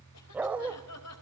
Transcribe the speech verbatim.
(no speech)